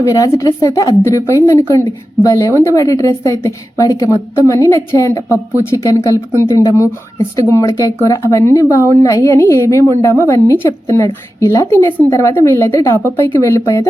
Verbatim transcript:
Viraj dress అయితే అద్దరిపోయింది అనుకోండి, భలే ఉంది వాడి డ్రెస్ అయితే. వాడికి మొత్తం అన్నీ నచ్చాయంట. పప్పు చికెన్ కలుపుకుని తినడము, నెక్స్ట్ గుమ్మడికాయ కూర అవన్నీ బాగున్నాయి అని ఏమేమి ఉండామో అవన్నీ చెప్తున్నాడు. ఇలా తినేసిన తర్వాత వీళ్ళైతే డాబా పైకి వెళ్ళిపోయారు.